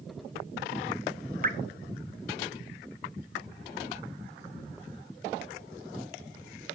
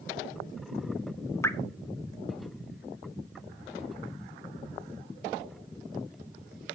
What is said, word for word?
(no speech)